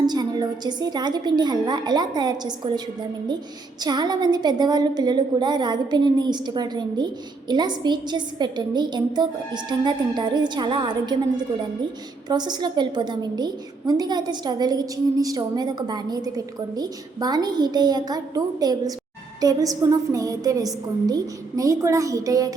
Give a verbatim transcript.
ఛానల్లో వచ్చేసి రాగిపిండి హల్వా ఎలా తయారు చేసుకోవాలో చూద్దామండి. చాలామంది పెద్దవాళ్ళు పిల్లలు కూడా రాగిపిండిని ఇష్టపడరండి. ఇలా స్వీట్ చేసి పెట్టండి, ఎంతో ఇష్టంగా తింటారు. ఇది చాలా ఆరోగ్యమైనది కూడా అండి. ప్రాసెస్లోకి వెళ్ళిపోదామండి. ముందుగా అయితే స్టవ్ వెలిగించి స్టవ్ మీద ఒక బాణీ అయితే పెట్టుకోండి. బాణీ హీట్ అయ్యాక two table table spoon of నెయ్యి అయితే వేసుకోండి. నెయ్యి కూడా హీట్ అయ్యాక